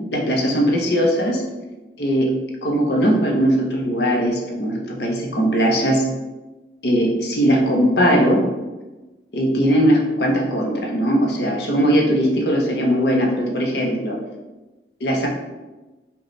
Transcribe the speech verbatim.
Las playas son preciosas, eh, como conozco algunos otros lugares, algunos otros países con playas, eh, si las comparo, eh, tienen unas cuantas contras, ¿no? O sea, yo como guía turístico no sería muy buena, pero por ejemplo, las